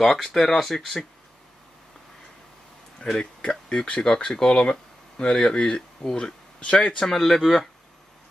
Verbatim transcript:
kaksiterasiksi. Eli yksi, kaksi, kolme, neljä, viisi, kuusi, seitsemän levyä.